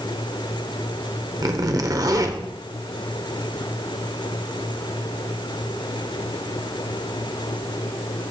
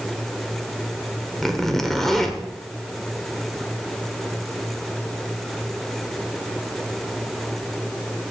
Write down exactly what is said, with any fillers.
(no speech)